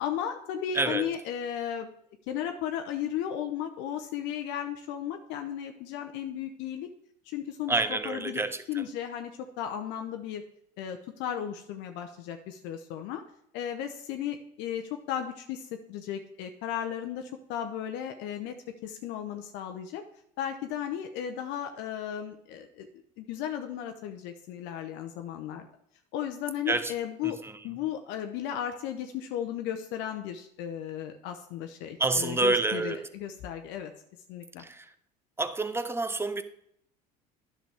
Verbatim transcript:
Ama tabii, hani, Evet. eee, kenara para ayırıyor olmak, o seviyeye gelmiş olmak kendine yapacağın en büyük iyilik. Çünkü sonuçta o Aynen para öyle gerçekten. birikince, hani, çok daha anlamlı bir, eee, tutar oluşturmaya başlayacak bir süre sonra, eee, ve seni, eee, çok daha güçlü hissettirecek, eee, kararlarında çok daha, böyle, eee, net ve keskin olmanı sağlayacak. Belki de, hani, eee, daha, emm, eee, güzel adımlar atabileceksin ilerleyen zamanlarda. O yüzden, hani, Gerçi eee, Hı bu hı. bu, eee, bile artıya geçmiş olduğunu gösteren bir, eee, aslında şey, eee, Aslında öyle, gösteri evet. gösterge. Evet, kesinlikle. Aklımda kalan son bir